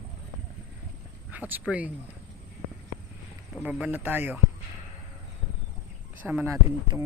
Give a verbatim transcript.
Hot spring. Pababa na tayo. Kasama natin itong